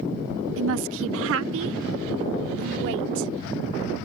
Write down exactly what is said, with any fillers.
I must keep happy and wait.